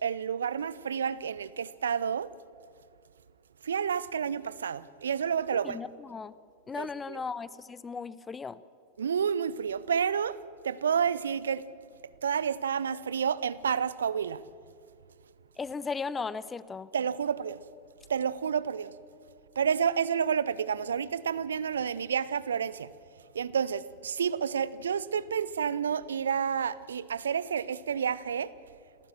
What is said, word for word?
el lugar más frío en el que he estado, fui a Alaska el año pasado. Y eso luego te lo cuento. No, no, no, no, no, eso sí es muy frío. Muy, muy frío. Pero te puedo decir que todavía estaba más frío en Parras, Coahuila. ¿Es en serio? No, no es cierto. Te lo juro por Dios. Te lo juro por Dios. Pero eso, eso luego lo platicamos. Ahorita estamos viendo lo de mi viaje a Florencia. Y entonces, sí, o sea, yo estoy pensando ir a, ir a hacer ese, este viaje